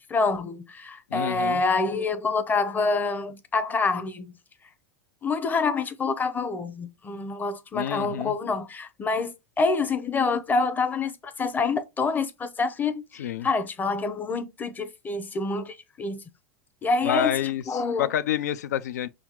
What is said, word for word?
frango. É, Uhum. aí eu colocava a carne. Muito raramente eu colocava ovo. Não, não gosto de macarrão com Uhum. ovo, não. Mas é isso, entendeu? Eu, eu tava nesse processo, ainda tô nesse processo e, Sim. cara, te falar que é muito difícil, muito difícil. E aí é isso, Mas com a tipo, academia você tá sentindo